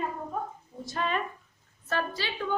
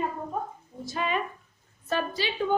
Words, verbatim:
आप लोगों को पूछा है। सब्जेक्ट